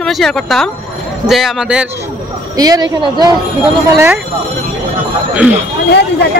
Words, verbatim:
সময় শেয়ার করতাম যে আমাদের ইয়ের এখানে যে বলে